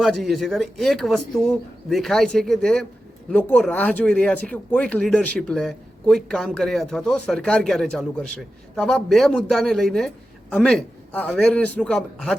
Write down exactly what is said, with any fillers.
જઈએ છીએ ત્યારે એક વસ્તુ દેખાય છે કે તે લોકો રાહ જોઈ રહ્યા છે કે કોઈક લીડરશિપ લે, કોઈક કામ કરે અથવા તો સરકાર ક્યારે ચાલુ કરશે. તો આવા બે મુદ્દાને લઈને અમે આ અવેરનેસનું કામ હાથ